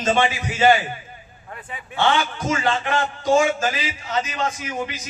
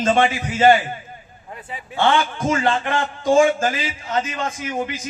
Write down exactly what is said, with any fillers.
ધબાટી થઈ જાય. આખું લાકડા તોડ દલિત આદિવાસી ઓબીસી